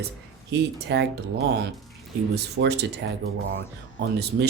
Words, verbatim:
He tagged along. He was forced to tag along on this mission